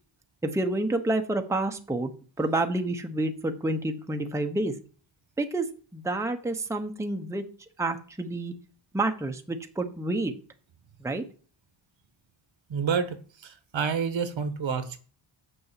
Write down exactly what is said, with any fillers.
If you're going to apply for a passport, probably we should wait for twenty to twenty-five days, because that is something which actually matters, which put weight, right? But I just want to ask